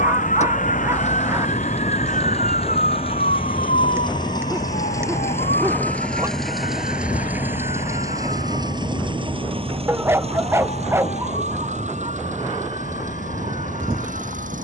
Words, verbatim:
(no speech)